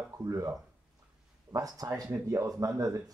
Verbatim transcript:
Couleur. Was zeichnet die Auseinandersetzung